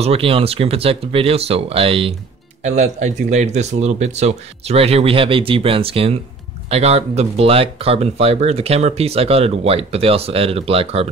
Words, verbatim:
I was working on a screen protector video, so I I let I delayed this a little bit. So so right here we have a Dbrand skin. I got the black carbon fiber. The camera piece I got it white, but they also added a black carbon